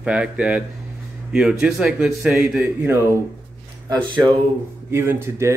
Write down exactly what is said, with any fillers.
fact that, you know, just like, let's say that, you know, a show even today